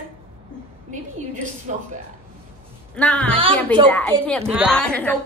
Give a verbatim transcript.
Maybe you just smell bad. Nah, I can't be that. I can't be that.